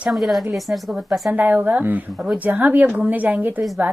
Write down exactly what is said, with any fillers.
अच्छा मुझे लगा कि लिसनर्स को बहुत पसंद आया होगा और वो जहां भी अब घूमने जाएंगे तो इस बात